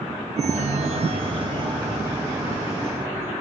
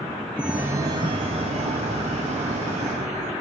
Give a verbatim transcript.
(no speech)